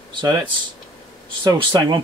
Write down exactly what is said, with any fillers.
So that's still staying one